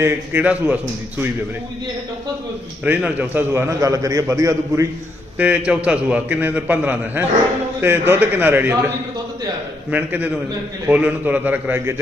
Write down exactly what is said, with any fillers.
ਕਿਹੜਾ ਸੂਆ ਸੂੰਦੀ ਸੂਈ ਵੀ ਵੀਰੇ? ਰੇ ਨਾਲ ਚੌਥਾ ਸੂਆ ਨਾ, ਗੱਲ ਕਰੀਏ ਵਧੀਆ ਤੂੰ ਪੂਰੀ। ਤੇ ਚੌਥਾ ਸੂਆ ਕਿੰਨੇ ਦੇ? ਪੰਦਰਾਂ ਦਾ ਹੈ। ਤੇ ਦੁੱਧ ਕਿੰਨਾ ਰੈਡੀ ਹੈ ਵੀਰੇ? ਮਿਣ ਕੇ ਦੇ ਦੂੰਗੇ, ਖੋਲੋ ਇਹਨੂੰ ਤੋਰਾ ਤਾਰਾ ਕਰਾਈਏ।